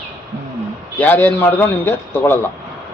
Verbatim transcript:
ಯಾರು ಏನು ಮಾಡಿದ್ರು ನಿಮಗೆ ತೊಗೊಳಲ್ಲ.